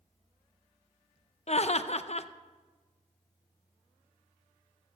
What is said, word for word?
(no speech)